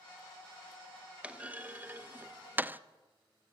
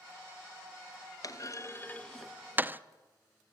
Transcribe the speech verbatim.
(no speech)